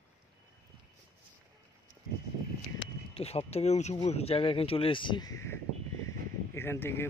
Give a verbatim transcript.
তো সব থেকে উঁচু জায়গা এখানে চলে এসেছি। এখান থেকে